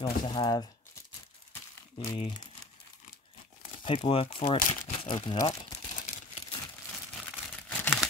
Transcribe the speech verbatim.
You also have the paperwork for it. Let's open it up.